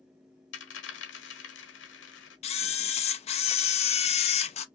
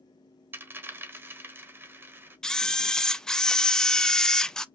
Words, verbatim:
(no speech)